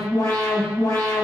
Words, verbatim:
(no speech)